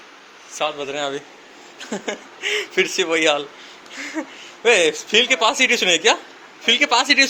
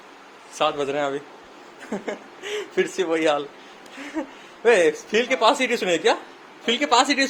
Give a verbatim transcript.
सात बज रहे हैं अभी। फिर से वही हाल। वे फील्ड के पास ही ट्यूशन है क्या? फील्ड के पास ही ट्यूशन